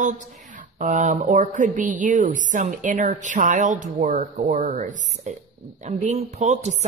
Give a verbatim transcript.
um, or it could be you, some inner child work, or I'm being pulled to some